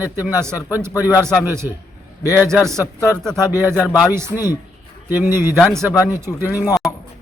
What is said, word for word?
તેમના સરપંચ પરિવાર સામે છે. બે હજાર સત્તર તથા બે હજાર બાવીસની તેમની વિધાનસભાની ચૂંટણીમાં